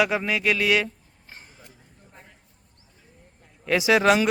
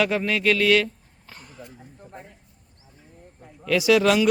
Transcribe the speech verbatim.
करने के लिए ऐसे रंग